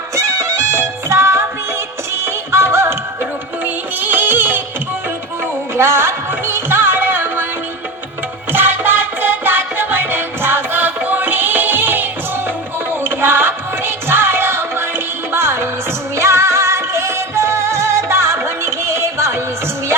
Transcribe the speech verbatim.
सावित्री अव रुक्मिणी कुंकू घ्या कुणी काळमणी दाताच दातवण जाग कोणी कुंकू घ्या कुणी काळमणी बाई सुया घे ग दाभण घे बाई सुया